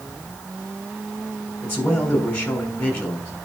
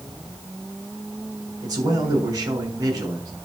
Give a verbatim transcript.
It's well that we're showing vigilance